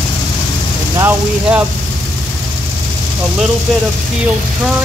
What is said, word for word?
And now we have a little bit of field current.